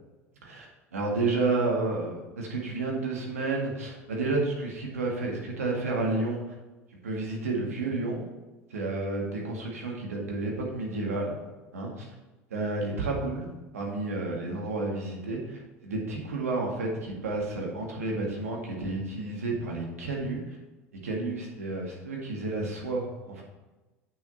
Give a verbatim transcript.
Alors déjà, heu, parce que tu viens de deux semaines, bah, déjà tout ce que ce qui peut à fai ce que tu as à faire à Lyon, tu peux visiter le vieux Lyon. C'est, heu, des constructions qui datent de l'époque médiévale, hein. Tu as les Traboules parmi, heu, les endroits à visiter. C'est des petits couloirs en fait qui passent, heu, entre les bâtiments qui étaient utilisés par les canuts. Les canuts, c'était, heu, ceux qui faisaient la soie en France.